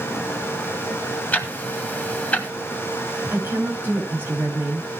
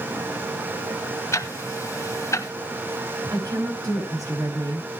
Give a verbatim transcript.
I cannot do it, Mister Redmond.